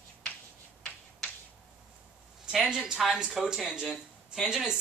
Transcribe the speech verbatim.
Tangent times cotangent. Tangent is